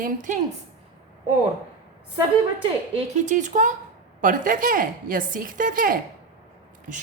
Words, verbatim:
Same things, और सभी बच्चे एक ही चीज़ को पढ़ते थे या सीखते थे?